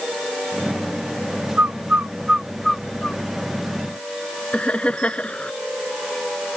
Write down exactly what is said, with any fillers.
(no speech)